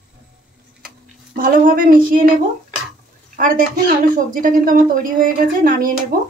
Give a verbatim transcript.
ভালোভাবে মিশিয়ে নেব। আর দেখেন আলু সবজিটা কিন্তু আমার তৈরি হয়ে গেছে, নামিয়ে নেব।